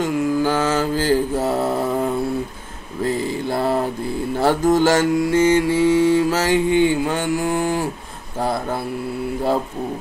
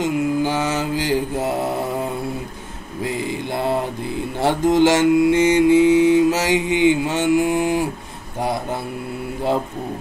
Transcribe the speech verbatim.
ఉన్నవిగా వేలాది నదులన్నీ నీ మహిమను తరంగపు